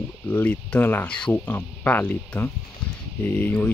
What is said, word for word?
les temps là chaud en bas les temps et